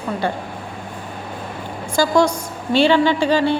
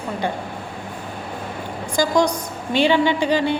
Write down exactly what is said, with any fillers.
ఉంటారు. సపోజ్ మీరు అన్నట్టుగానే